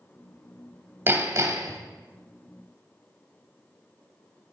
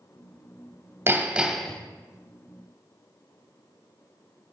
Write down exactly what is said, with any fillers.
(no speech)